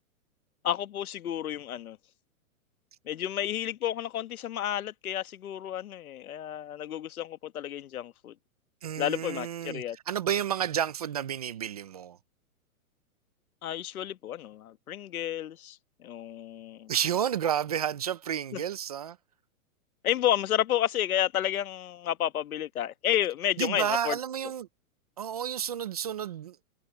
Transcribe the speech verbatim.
Ako po siguro yung ano, medyo mahihilig po ako ng konti sa maalat kaya siguro ano, eh, kaya nagugustuhan ko po talaga yung junk food. Lalo po yung mga Hmm, chichirya. ano ba yung mga junk food na binibili mo? Ah, usually po ano, ah, Pringles, yung Yun, grabehan siya, Pringles, ah. ayun po masarap po kasi kaya talagang mapapabili ka. Eh, 'Di medyo ngayon ba, afford alam mo ko po. yung oo, yung sunod-sunod